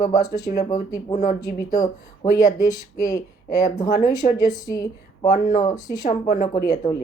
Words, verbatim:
বস্ত্রশীলের প্রভৃতি পুনর্জীবিত হইয়া দেশকে ধনৈশ্বর্য শ্রী পণ্য শ্রীসম্পন্ন করিয়া তোলে।